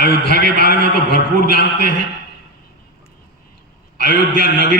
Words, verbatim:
अयोध्या के बारे में तो भरपूर जानते हैं। अयोध्या नगरी